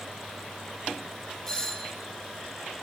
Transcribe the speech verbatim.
(no speech)